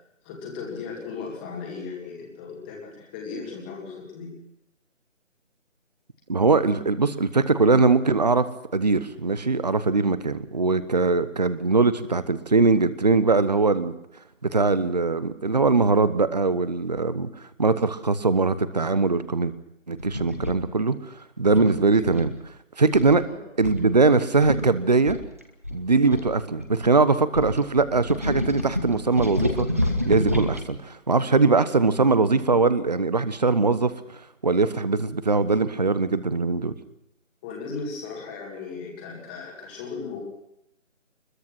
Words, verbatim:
خطتك دي هتكون واقفة على إيه يعني أنت قدّام هتحتاج إيه عشان تعمل الخطة دي؟ ما هو ال ال بُص الفكرة كلّها إن أنا ممكن أعرف أدير ماشي، أعرف أدير مكان وك كالknowledge بتاعة الtraining الtraining بقى اللي هو ال بتاع ال اللي هو المهارات بقى وال مهارات الخاصة ومهارات التعامل والcommunication والكلام ده كلّه، ده بالنسبة لي تمام. فكرة إن أنا البداية نفسها كبداية دي اللي بتوقّفني، بتخلّيني أقعد أفكّر أشوف لأ، أشوف حاجة تاني تحت مسمى الوظيفة جايز يكون أحسن. ما أعرفش هل يبقى أحسن مسمى الوظيفة والّا يعني الواحد يشتغل موظف والّا يفتح الbusiness بتاعه، ده اللي محيّرني جدًا اليومين دول. هو الbusiness الصراحة يعني ك ك كشغل هو